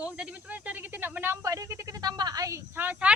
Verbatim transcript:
Oh, jadi betul-betul kita nak menambah dia, kita kena tambah air. Cara